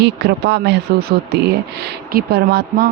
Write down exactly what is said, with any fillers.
की कृपा महसूस होती है कि परमात्मा